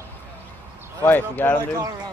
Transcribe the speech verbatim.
Fight, you got him, dude?